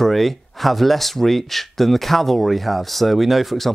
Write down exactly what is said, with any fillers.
have less reach than the cavalry have. So we know, for example,